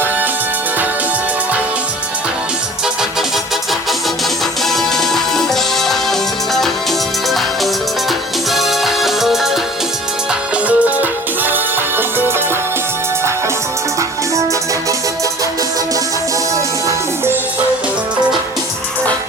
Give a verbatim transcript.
(no speech)